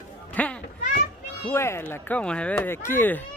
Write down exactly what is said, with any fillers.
Juela, ¿cómo se ve de aquí?